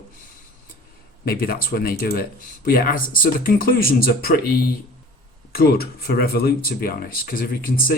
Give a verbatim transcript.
maybe that's when they do it. But yeah, as, so the conclusions are pretty good for Revolut, to be honest, because if you can see